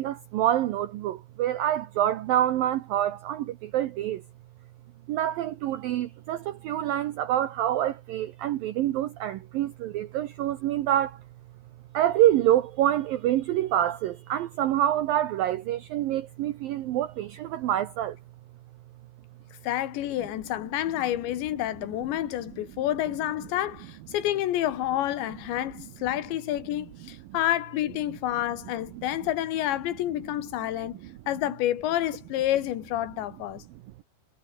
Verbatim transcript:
A small notebook where I jot down my thoughts on difficult days. Nothing too deep, just a few lines about how I feel, and reading those entries later shows me that every low point eventually passes, and somehow that realization makes me feel more patient with myself. Exactly, and sometimes I imagine that the moment just before the exam start, sitting in the hall and hands slightly shaking, heart beating fast, and then suddenly everything becomes silent as the paper is placed in front of us.